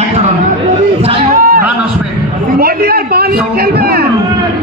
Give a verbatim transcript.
যাই হোক রান আসবে।